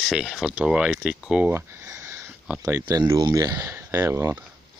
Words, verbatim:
Se fotovoltaikou a, a tady ten dům je, je on.